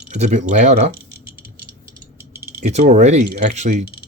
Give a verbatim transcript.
it's a bit louder. It's already actually